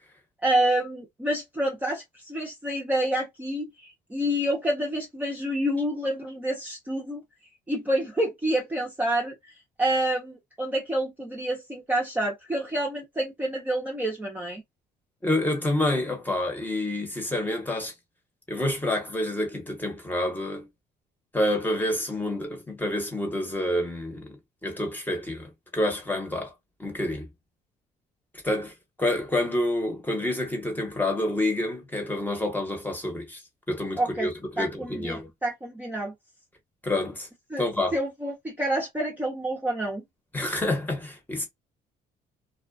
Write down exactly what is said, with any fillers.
Um, mas pronto, acho que percebeste a ideia aqui e eu cada vez que vejo o You lembro-me desse estudo e ponho-me aqui a pensar um, onde é que ele poderia se encaixar, porque eu realmente tenho pena dele na mesma, não é? Eu, eu também, opá, e sinceramente acho que eu vou esperar que vejas a quinta temporada para, para ver se muda, para ver se mudas a, a tua perspectiva, porque eu acho que vai mudar um bocadinho. Portanto, qua- quando, quando vires a quinta temporada, liga-me, que é para nós voltarmos a falar sobre isto, porque eu estou muito Ok, curioso para ter a está tua opinião. tá combinado. Pronto, Se, então se vá. eu vou ficar à espera que ele morra ou não. Isso